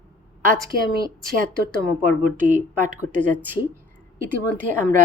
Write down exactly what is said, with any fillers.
আজকে আমি ছিয়াত্তরতম পর্বটি পাঠ করতে যাচ্ছি। ইতিমধ্যে আমরা